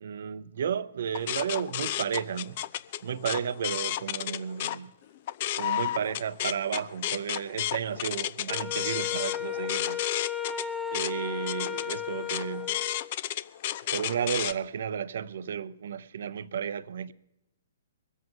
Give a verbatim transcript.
Mm, yo eh, la veo muy pareja, ¿no? Muy pareja, pero como, como muy pareja para abajo, porque este año ha sido un año terrible para los equipos. Y es como que, por un lado, la final de la Champions va a ser una final muy pareja con equipos